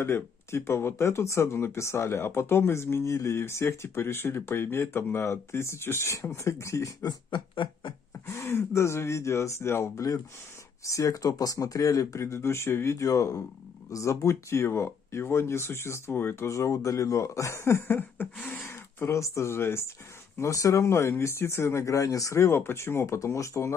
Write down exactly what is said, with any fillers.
Типа вот эту цену написали, а потом изменили и всех типа решили поиметь там на тысячу с чем-то гривен. Даже видео снял, блин. Все, кто посмотрели предыдущее видео, забудьте его. Его не существует, уже удалено. Просто жесть. Но все равно инвестиции на грани срыва. Почему? Потому что у нас